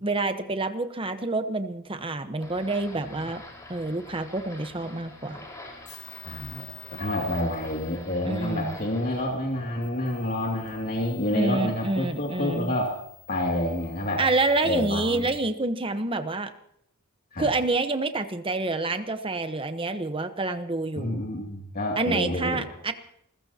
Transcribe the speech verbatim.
เวลาจะไปรับลูกค้าถ้ารถมันสะอาดมันก็ได้แบบว่าเออลูกค้าก็คงจะชอบมากกว่าใช่สภาพไวๆเอออืไม่ต้องแบบมทิ้งให้รถไม่นานนั่งรอนานในอยู่อืในรมถนะครับอืมปุ๊บปุ๊บอืมปุ๊บแล้วก็ไปเลยเนี่ยถ้าแบบอ่ะแล้วแล้วอย่างนี้เร็วเบาแล้วอย่างนี้คุณแชมป์แบบว่าคืออันครับเนี้ยยังไม่ตัดสินใจเหลือร้านกาแฟหรืออันเนี้ยหรือว่ากำลังดูอยู่อืมอืมอืมก็อันไหนดูดูค่าอัน